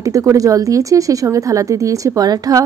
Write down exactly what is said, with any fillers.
বাটিতে করে জল দিয়েছে, সেই সঙ্গে থালাতে দিয়েছে পরাঠা।